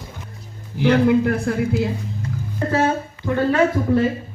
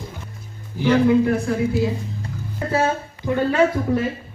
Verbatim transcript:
दोन मिनिटं सरिता या थोडं न चुकलंय